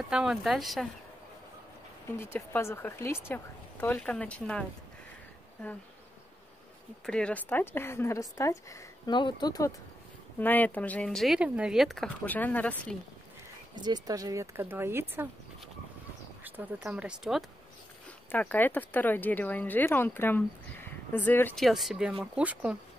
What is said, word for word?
Там вот дальше, видите, в пазухах листьев только начинают э, прирастать, нарастать. Но вот тут вот на этом же инжире, на ветках уже наросли. Здесь тоже ветка двоится, что-то там растет. Так, а это второе дерево инжира, он прям завертел себе макушку,